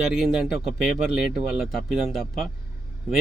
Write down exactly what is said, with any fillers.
జరిగిందంటే ఒక paper late వల్ల తప్పిదం తప్ప